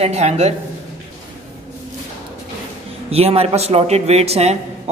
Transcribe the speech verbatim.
And hanger. ये हमारे पास slotted weights हैं